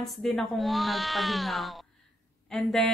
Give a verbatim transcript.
din akong nagpahinga. And then,